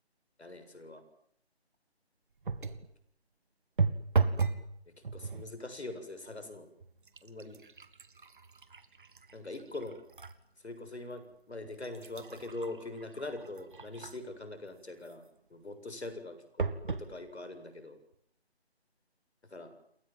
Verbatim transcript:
だね、それは。いや結構難しいよな、それ探すの。あんまりなんか一個のそれこそ今まででかい目標あったけど急になくなると何していいか分かんなくなっちゃうからぼーっとしちゃうとか結構とかよくあるんだけど、だから